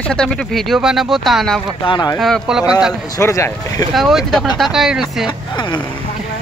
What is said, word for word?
সাথে আমি একটু ভিডিও বানাবো তা না তা না পোলাপান সরে যায় ওই যে আপনার তাকাই রয়েছে